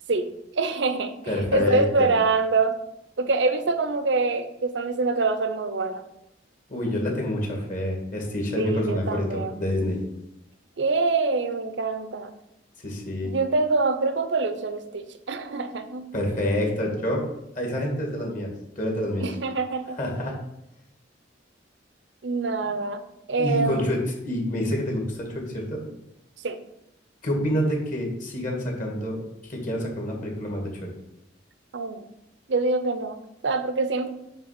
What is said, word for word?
Sí, estoy Perfecto. esperando. Porque he visto como que, que están diciendo que va a ser muy bueno. Uy, yo le tengo mucha fe. Stitch es mi Sí, yo personaje favorito también. de Disney. ¡Eh! Me encanta. Sí, sí. Yo tengo, creo que un peluche de Stitch. Perfecto. Yo, a esa gente es de las mías. Tú eres de las mías. Nada. Y con Em, Shrek, y me dice que te gusta Shrek, ¿cierto? sí. ¿Qué opinas de que sigan sacando, que quieran sacar una película más de Shrek? Oh, yo digo que no. O sea, porque siempre,